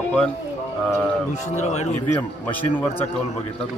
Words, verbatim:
आपण ईव्हीएम मशीनवरचा कौल बघितला.